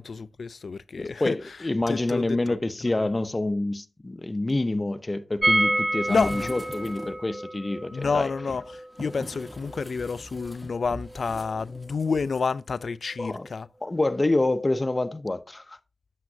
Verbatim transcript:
su questo perché poi immagino detto, nemmeno detto... che sia, non so, un, il minimo, cioè per quindi tutti esami no. diciotto, quindi per questo ti dico, cioè, no dai. no no io penso che comunque arriverò sul novantadue novantatré circa. Oh, guarda, io ho preso novantaquattro.